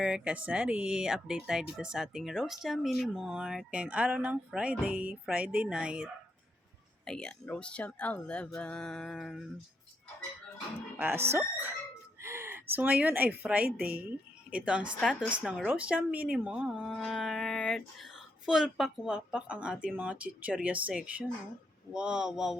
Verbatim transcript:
Kasari, update tayo dito sa ating Rose Jam Mini Mart. Ngayong araw ng Friday, Friday night. Ayan, Rose Jam eleven. Pasok. So ngayon ay Friday. Ito ang status ng Rose Jam Mini Mart. Full pack-wapak ang ating mga chichirya section. Oh. Wow, wow,